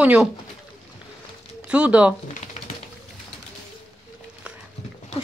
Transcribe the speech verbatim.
Uniu. Cudo.